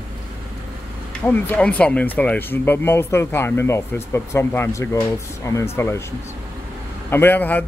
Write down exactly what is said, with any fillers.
On, on some installations, but most of the time in the office, but sometimes it goes on installations. And we have had